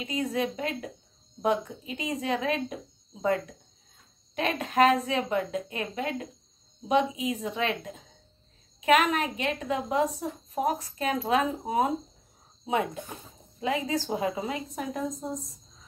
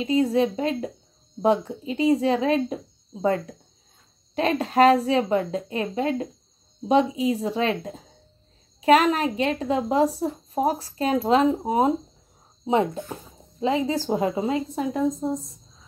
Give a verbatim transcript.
It is a bed bug. It is a red bud. Ted has a bud. A bed bug is red. Can I get the bus? Fox can run on mud. Like this we have to make sentences.